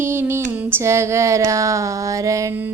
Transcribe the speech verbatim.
క్షీణించగరారండి.